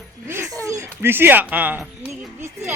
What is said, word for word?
பிஸியா? ஆ பிஸியா?